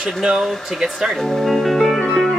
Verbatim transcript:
should know to get started.